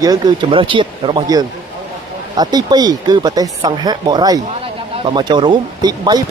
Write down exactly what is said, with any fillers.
dương cứ chấm rau chiết rồi bao dương tí pi cứ bật tay sang hát bỏ ray và mà cho rúm tí bay